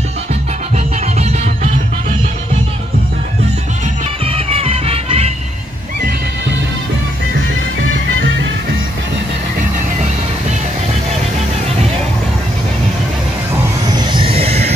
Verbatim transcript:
(no speech)